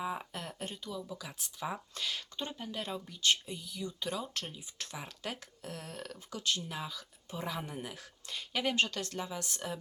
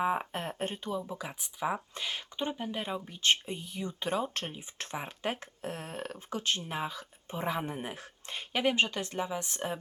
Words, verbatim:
rytuał bogactwa, który będę robić jutro, czyli w czwartek w godzinach porannych. Ja wiem, że to jest dla Was